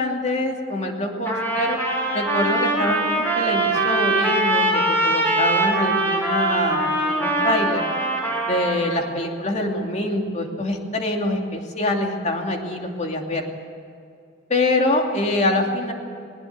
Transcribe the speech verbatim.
Antes, como el blockbuster, recuerdo que estaba estos televisores donde te colocaban algunas algunos trailers de las películas del momento, estos estrenos especiales estaban allí, los podías ver. Pero, eh, a la final